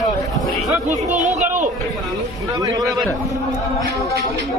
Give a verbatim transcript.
ખુશ્બુ હું કરું